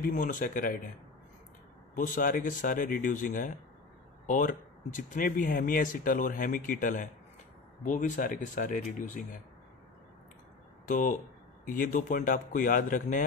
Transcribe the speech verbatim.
भी मोनोसैकेराइड है वो सारे के सारे रिड्यूसिंग है, और जितने भी हेमी एसिटल और हेमी कीटल है वो भी सारे के सारे रिड्यूसिंग है। तो ये दो पॉइंट आपको याद रखने हैं।